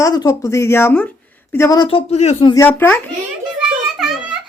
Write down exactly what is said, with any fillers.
Daha da toplu değil Yağmur. Bir de bana toplu diyorsunuz Yaprak.